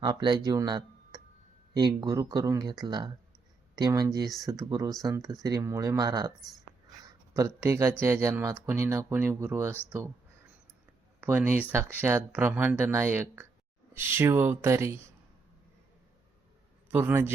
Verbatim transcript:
आपल्या जीवनात एक गुरु करून घेतला ते म्हणजे सद्गुरू संत श्री मुळे महाराज. प्रत्येकाच्या जन्मात कोणी ना कोणी गुरु असतो, पण हे साक्षात ब्रह्मांड नायक शिव अवतारी पूर्ण